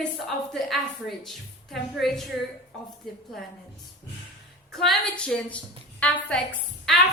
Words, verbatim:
of the average temperature of the planet. Climate change affects